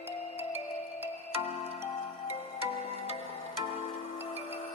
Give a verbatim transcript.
(no speech)